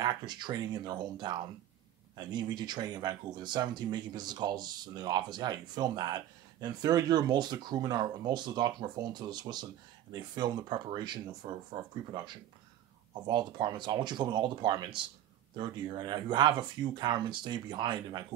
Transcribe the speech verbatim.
actors training in their hometown, and me and V J training in Vancouver. The seventeen making business calls in the office. Yeah, you film that. And third year, most of the crewmen are, most of the doctors were flown to the Swiss, and, and they film the preparation for, for pre-production of all departments. I want you filming all departments. Third year, and you have a few cameramen stay behind in Vancouver.